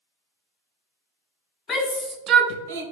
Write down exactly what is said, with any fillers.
Mister Pink.